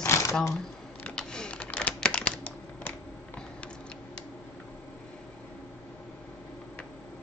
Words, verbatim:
dauern.